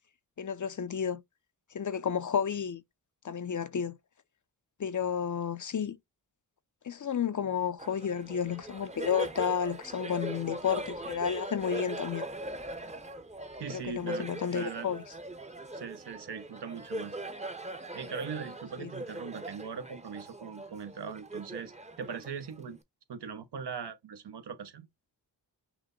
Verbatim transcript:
en otro sentido. Siento que como hobby también es divertido. Pero sí, esos son como hobbies divertidos, los que son con pelota, los que son con deporte en general, lo hacen muy bien también. Sí, Creo que es sí, lo la más verdad es que importante de los está, hobbies. se, se, se disfruta mucho más. Hey, Carolina, disculpa que te interrumpa, tengo ahora compromiso con, con el trabajo, entonces, ¿te parece bien si comen- si continuamos con la conversación en otra ocasión?